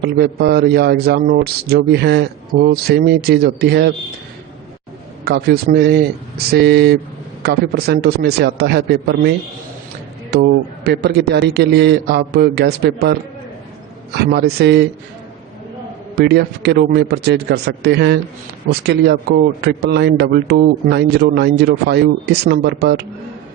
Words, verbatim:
Paper या exam notes जो भी हैं वो सेम ही चीज़ होती है। काफ़ी उसमें से काफ़ी परसेंट उसमें से आता है पेपर में। तो पेपर की तैयारी के लिए आप गैस पेपर हमारे से पीडीएफ के रूप में परचेज कर सकते हैं। उसके लिए आपको triple nine double two nine zero nine zero five इस नंबर पर